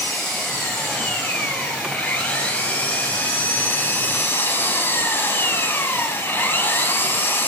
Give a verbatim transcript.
(no speech)